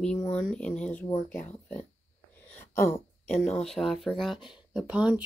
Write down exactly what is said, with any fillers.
B one in his work outfit. Oh, and also I forgot the poncho.